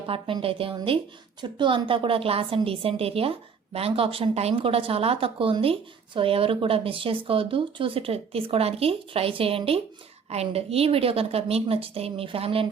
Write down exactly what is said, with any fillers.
Apartment అయితే ఉంది. చుట్టూ అంతా కూడా class and decent area. Bank option time కూడా చాలా తక్కువ ఉంది. సో ఎవరు కూడా మిస్ చేసుకోవద్దు, చూసి తీసుకోవడానికి ట్రై చేయండి. అండ్ ఈ వీడియో కనుక మీకు నచ్చితే మీ ఫ్యామిలీ